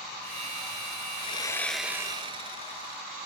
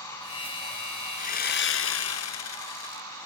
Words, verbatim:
(no speech)